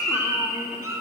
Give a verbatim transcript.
(no speech)